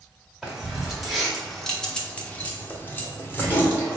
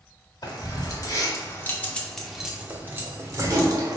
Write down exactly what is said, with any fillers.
(no speech)